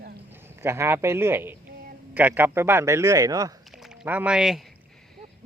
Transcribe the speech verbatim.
ก็หาไปเรื่อยก็กลับไปบ้านไปเรื่อยเนาะมาใหม่